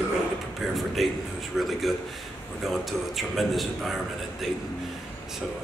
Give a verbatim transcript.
Really to prepare for Dayton, who's really good. We're going to a tremendous environment at Dayton, so